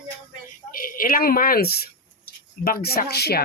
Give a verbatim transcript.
Ilang months? Bagsak siya.